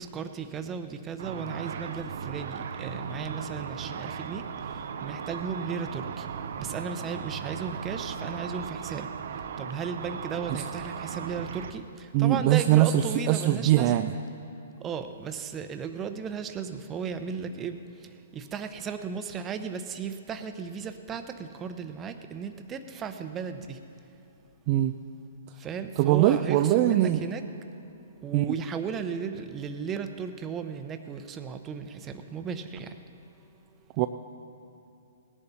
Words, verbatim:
تذكرتي كذا ودي كذا وانا عايز مبلغ الفلاني، آه معايا مثلا عشرين الف جنيه محتاجهم ليرة تركي، بس انا مش عايز مش عايزهم كاش، فانا عايزهم في حساب. طب هل البنك دوت بس هيفتح لك حساب ليرة تركي؟ طبعا ده لازم اجراءات اصرف طويله اصرف ملهاش بيها لازمه. يعني. اه بس الاجراءات دي ملهاش لازمه، فهو يعمل لك ايه؟ يفتح لك حسابك المصري عادي، بس يفتح لك الفيزا بتاعتك الكارد اللي معاك ان انت تدفع في البلد دي، مم. فاهم؟ طب فهو والله والله هيخصم منك يعني. هناك مم. ويحولها للير- للليره التركي هو من هناك، ويخصم على طول من حسابك مباشر يعني. و-